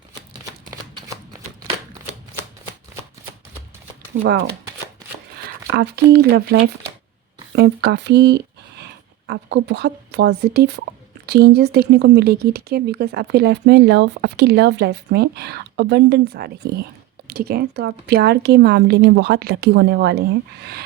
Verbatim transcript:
Wow! आपकी love life में काफ़ी आपको बहुत पॉजिटिव चेंजेस देखने को मिलेगी, ठीक है? बिकॉज़ आपकी लाइफ में लव आपकी लव लाइफ में अबंडेंस आ रही है, ठीक है? तो आप प्यार के मामले में बहुत लकी होने वाले हैं।